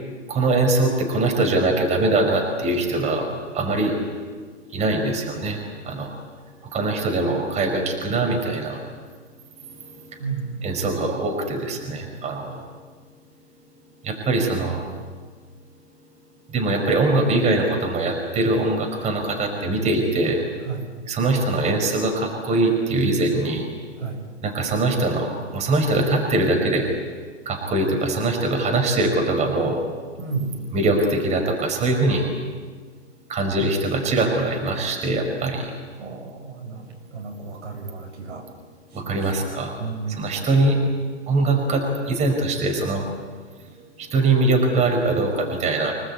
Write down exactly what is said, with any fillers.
この演奏ってこの人じゃなきゃダメだなっていう人があまりいないんですよね。あの他の人でも替えが利くなみたいな演奏が多くてですね、あのやっぱりそのでもやっぱり音楽以外のこともやってる音楽家の方って見ていて、はい、その人の演奏がかっこいいっていう以前に、はい、なんかその人のもうその人が立ってるだけでかっこいいとか、その人が話してることがもう魅力的だとか、そういうふうに感じる人がちらほらいまして、やっぱりわかりますか？その人に音楽家以前としてその人に魅力があるかどうかみたいな